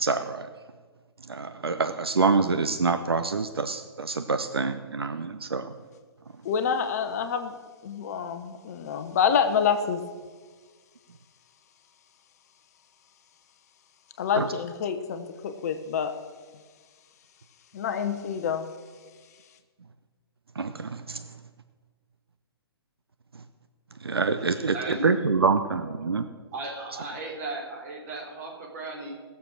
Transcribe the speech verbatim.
It's all right. Uh, as long as it's not processed, that's that's the best thing. You know what I mean? So. Um, when I I have well, I don't know, but I like molasses. I like it in cakes and to cook with, but not in tea though. Okay. Yeah, it, it, it takes a long time, you know? I, I ate that, I ate that half a brownie